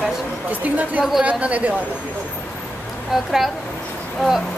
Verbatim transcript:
Стигнат ли до крајот на неделата? Крајот